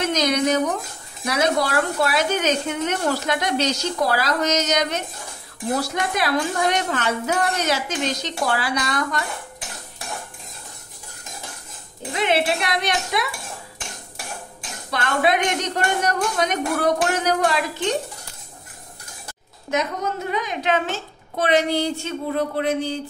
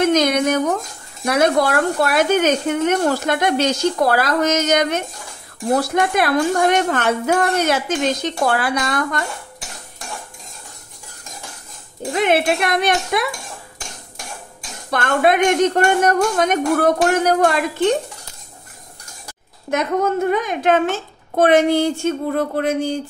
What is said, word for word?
নেড়ে নেব, নাহলে গরম কড়াইতে রেখে দিলে মশলাটা বেশি কড়া হয়ে যাবে। মশলাটা এমনভাবে ভাজতে হবে যাতে বেশি কড়া না হয়। এবার এটাকে আমি একটা পাউডার রেডি করে নেব, মানে গুঁড়ো করে নেব আর কি। দেখো বন্ধুরা, এটা আমি করে নিয়েছি, গুঁড়ো করে নিয়েছি।